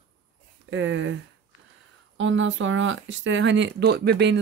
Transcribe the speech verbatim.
Ee, ondan sonra işte hani bebeğiniz